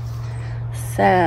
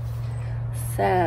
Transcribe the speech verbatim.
So